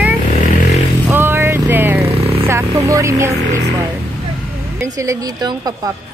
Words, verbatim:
or there sa Kumori Milk Resort. Sila dito ang papap